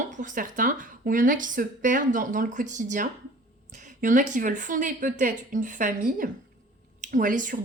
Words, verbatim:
pour certains, ou il y en a qui se perdent dans, dans le quotidien. Il y en a qui veulent fonder peut-être une famille ou aller sur